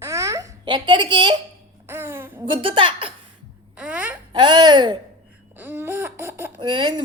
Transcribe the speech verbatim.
ఎక్కడికి గుద్దుతా ఏంది